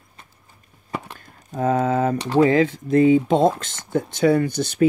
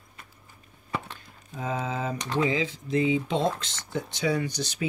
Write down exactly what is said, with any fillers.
um, with the box that turns the speed